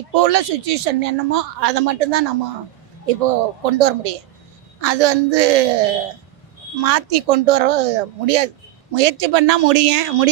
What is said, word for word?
இப்போ உள்ள சுச்சுவேஷன் என்னமோ அதை மட்டும்தான் நம்ம இப்போது கொண்டு வர முடியும். அது வந்து மாற்றி கொண்டு வர முடியாது. முயற்சி பண்ணால் முடியும் முடியும்